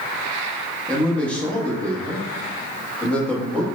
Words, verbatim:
And when they saw the data, and that the book